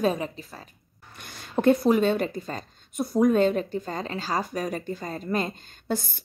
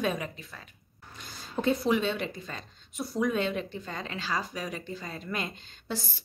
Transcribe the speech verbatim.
wave rectifier. Okay, full wave rectifier. So full wave rectifier and half wave rectifier में बस